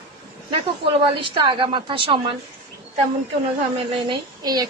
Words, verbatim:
দেখো কোল বালিশটা আগা মাথা সমান, তেমন কোনো ঝামেলাই নেই। এই